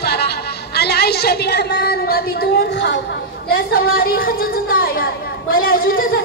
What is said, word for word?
العيش بأمان وبدون خوف، لا صواريخ تتطاير ولا جثث